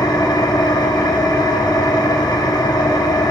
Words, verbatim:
(no speech)